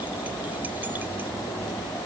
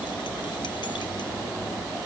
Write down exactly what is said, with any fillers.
(no speech)